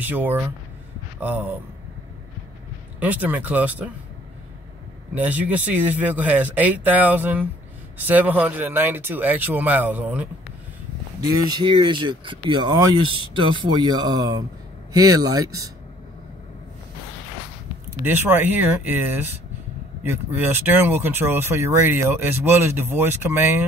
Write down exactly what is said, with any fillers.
your um, instrument cluster. And as you can see, this vehicle has eight thousand seven hundred ninety-two actual miles on it. There's here is your, your all your stuff for your um, headlights. This right here is your, your steering wheel controls for your radio, as well as the voice command.